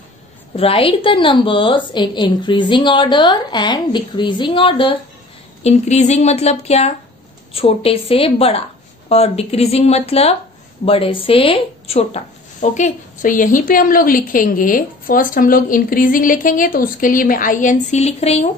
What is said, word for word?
Write the numbers in increasing order and decreasing order. Increasing मतलब क्या? छोटे से बड़ा, और decreasing मतलब बड़े से छोटा. Okay okay? सो so, यहीं पे हम लोग लिखेंगे. फर्स्ट हम लोग इंक्रीजिंग लिखेंगे, तो उसके लिए मैं आई एन सी लिख रही हूं.